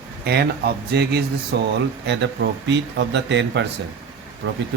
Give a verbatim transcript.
An object is the sold at the profit of the ten percent. Profit